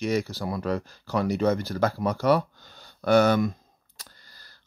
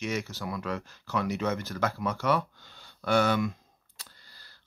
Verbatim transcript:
gear because someone drove kindly drove into the back of my car. Um,